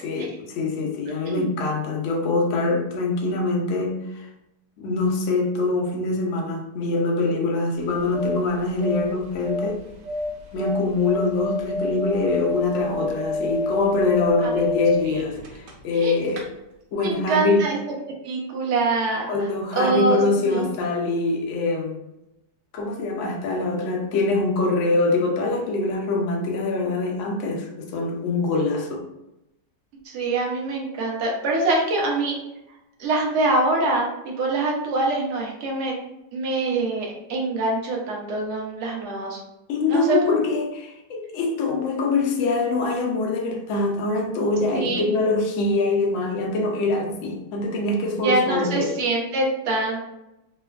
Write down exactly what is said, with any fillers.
Sí, sí, sí, sí, a mí me encanta. Yo puedo estar tranquilamente, no sé, todo un fin de semana viendo películas así cuando no tengo ganas de lidiar con gente. Me acumulo dos, tres películas y veo una tras otra, así como perder a un hombre en diez días. Eh, Me when encanta Harry, esa película. cuando Harry Oh, conoció a sí. Sally, em, ¿cómo se llama esta? La otra, tienes un correo, tipo, todas las películas románticas de verdad de antes son un golazo. Sí, a mí me encanta. Pero sabes que a mí las de ahora, tipo las actuales, no es que me, me engancho tanto con las nuevas. Y No sé no, por porque es todo muy comercial, no hay amor de verdad. Ahora todo ya es sí, tecnología y demás, y antes no era así. Antes tenías que ya no se esforzarte. siente tan.